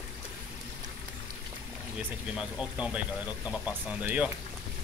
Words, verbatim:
Vamos ver se a gente vê mais. Olha o tamba aí, galera. Olha o tamba passando aí, ó.